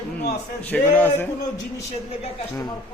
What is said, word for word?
সেগুলো আছে, কোনো জিনিসের লেগে কাস্টমার